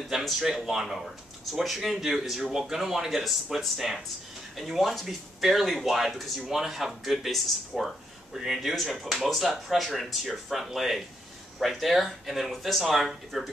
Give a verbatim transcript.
demonstrate a lawnmower. So what you're going to do is you're going to want to get a split stance. And you want it to be fairly wide because you want to have good base of support. What you're going to do is you're going to put most of that pressure into your front leg right there, and then with this arm, if you're